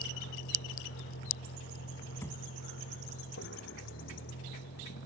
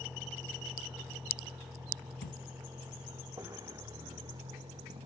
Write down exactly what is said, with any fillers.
(no speech)